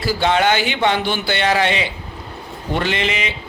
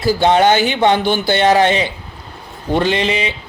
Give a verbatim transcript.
गाळाही बांधून तयार आहे. उरलेले